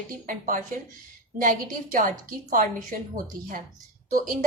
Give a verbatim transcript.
And partial negative charge की formation होती है। तो इन